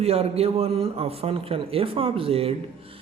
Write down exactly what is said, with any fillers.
we are given a function f of z,